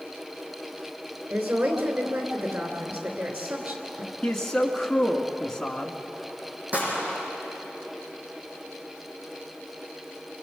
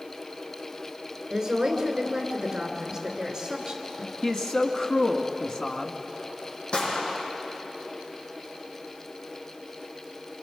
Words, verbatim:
It is owing to the neglect of the doctors that there is such... He is so cruel, he sobbed.